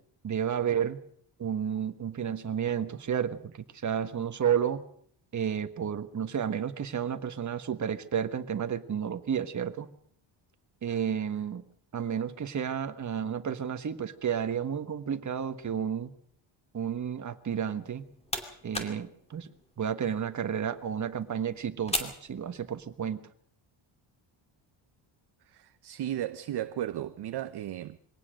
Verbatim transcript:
debe haber un, un financiamiento, ¿cierto? Porque quizás uno solo, eh, por, no sé, a menos que sea una persona súper experta en temas de tecnología, ¿cierto? Em, a menos que sea ah, una persona así, pues quedaría muy complicado que un, un aspirante eh, pues pueda tener una carrera o una campaña exitosa si lo hace por su cuenta. Sí, de, sí, de acuerdo. Mira, eh,